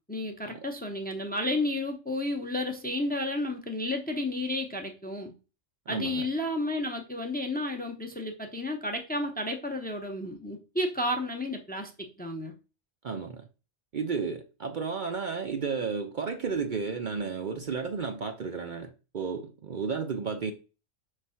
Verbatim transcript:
நீங்க கரெக்ட்டா சொன்னீங்க. அந்த மழை நீரும் போய் உள்ளார சேர்ந்தா தான் நமக்கு நிலத்தடி நீரே கிடைக்கும். அது ஆமாங்க. இல்லாம நமக்கு வந்து என்ன ஆயிடும் அப்படி சொல்லி பார்த்தீங்கன்னா, கிடைக்காம தடைப்படுறதோட முக்கிய காரணமே இந்த பிளாஸ்டிக் தாங்க. ஆமாங்க. இது அப்புறம் ஆனா இத குறைக்கிறதுக்கு நானு ஒரு சில இடத்துல நான் பார்த்துருக்கிறேன் நானு. இப்போ உதாரணத்துக்கு பார்த்தீங்க